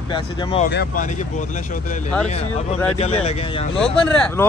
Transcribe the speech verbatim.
पैसे जमा हो गए, पानी की बोतलें शोतलें ले ली हैं, अब हम निकलने लगे हैं यहाँ। व्लॉग बन रहा है।